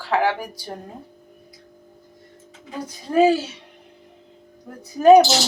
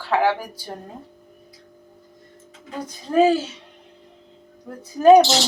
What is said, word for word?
খারাপের জন্য, বুঝলে বুঝলে